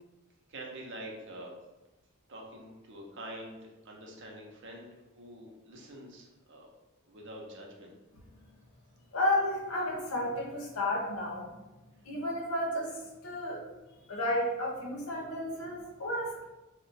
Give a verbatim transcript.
can be like uh, talking to a kind, understanding friend who listens uh, without judgment. Well, I'm excited to start now. Even if I just uh, write a few sentences or